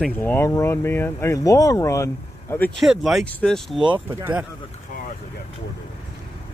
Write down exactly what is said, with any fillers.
think long run, man. I mean, long run. Uh, the kid likes this look, but that other cars that got four doors.